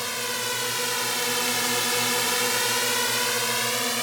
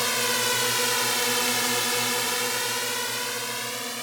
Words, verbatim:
(no speech)